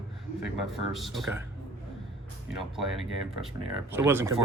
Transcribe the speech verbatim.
I think my first, okay. you know, playing a game freshman year. I played so it wasn't